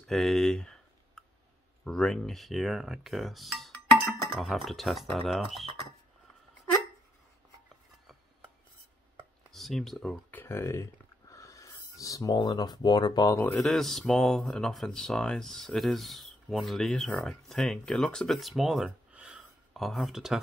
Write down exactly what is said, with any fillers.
a ring here, I guess. I'll have to test that out. Seems okay. Small enough water bottle. It is small enough in size. It is one liter, I think. It looks a bit smaller. I'll have to test